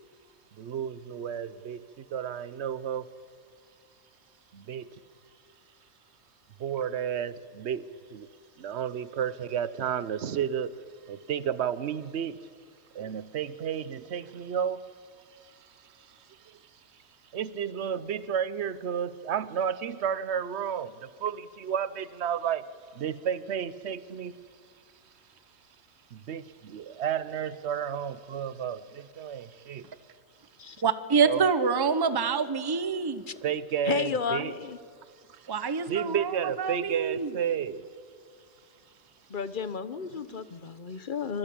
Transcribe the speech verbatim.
Delusional ass bitch. You thought I ain't know her? Bitch. Bored ass bitch. The only person got time to sit up and think about me, bitch. And the fake page that takes me off. It's this little bitch right here, cuz. I'm no, she started her wrong. The fully T Y bitch, and I was like, this fake page takes me. Bitch, adding her, start her own clubhouse. Bitch, you ain't shit. Why is oh. the room about me? Fake ass hey, bitch. Why is this the room bitch got a fake me? ass page. Bro, Gemma, who is you talking about? Like, shut up.